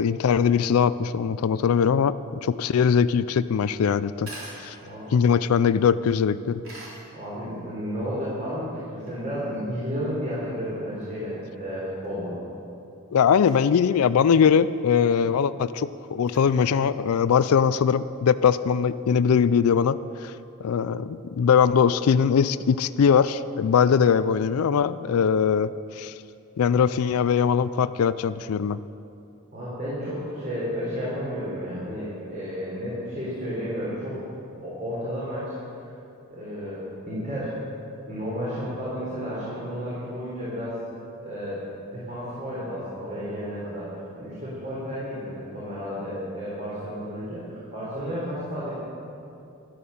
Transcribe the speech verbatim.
Inter'de birisi daha atmış, onu tam hatırlamıyorum ama çok seyir zevki yüksek bir maçtı yani cidden. İkinci maçı ben de dört gözle bekliyorum. Abi n- ne olacak falan. Sen biraz ilgileniyordur diye hatırlıyorum ben şeyle e, futbolla. Ya aynen, ben ilgiliyim ya. Bana göre e, valla çok ortada bir maç ama e, Barcelona sanırım deplasmanda yenebilir gibi geliyor bana. E, Lewandowski'nin eski eksikliği var. Balde de galiba oynamıyor ama e, yani Rafinha ve Yamal'ın fark yaratacağını düşünüyorum ben. Abi ben çok şey böyle şey yapamıyorum ya. Hani e, net bir şey söyleyemiyorum. Çok o- ortada maç. E, Inter normal şartlarda mesela şampiyonlar ligi boyunca biraz e, defansif oynadı aslında oraya gelene kadar. Hani üç dört gol falan yediler top herhalde e, Barcelona'dan önce. Barcelona'ya kaç tane